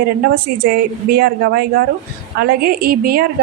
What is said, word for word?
రెండవ CJ BR Gavai గారు. అలాగే ఈ బిఆర్